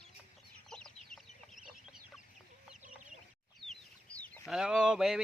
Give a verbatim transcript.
Hello baby.